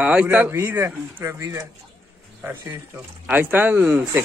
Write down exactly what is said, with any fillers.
Ahí está. Vida, pura vida. Así es. Ahí está el